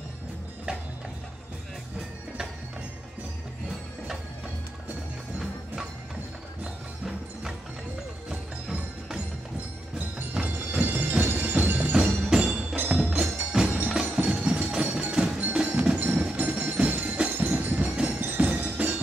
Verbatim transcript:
(no speech)